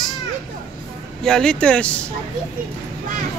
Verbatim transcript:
Yeah, lettuce.